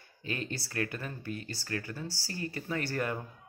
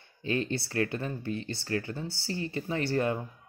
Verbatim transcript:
A is greater than B is greater than C. कितना easy आया वो.